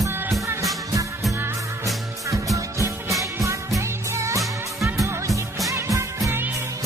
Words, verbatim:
(no speech)